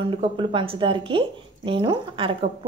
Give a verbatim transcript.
రెండు కప్పులు పంచదారకి నేను అరకప్పు